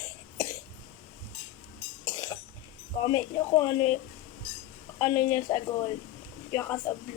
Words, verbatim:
Comment nyo kung ano, ano nyo sa goal. Yung ka sa vlog.